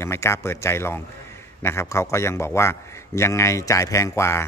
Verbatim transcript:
ยังไม่กล้าเปิดใจลองนะครับเขาก็ยังบอกว่ายังไงจ่ายแพงกว่า